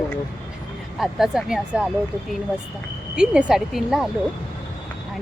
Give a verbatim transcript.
आत्ताच आम्ही असं आलो होतो तीन वाजता तीन नाही साडेतीनला आलो